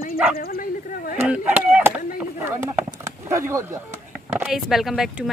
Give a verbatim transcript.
guys welcome back to